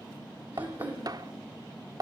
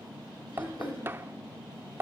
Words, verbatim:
(no speech)